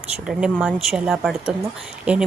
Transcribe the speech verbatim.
చూడండి మంచు ఎలా పడుతుందో.